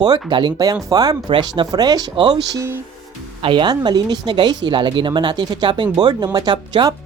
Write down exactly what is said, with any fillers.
pork, galing pa yung farm, fresh na fresh, oh she! Ayan, malinis na guys, ilalagay naman natin sa chopping board ng ma-chop-chop.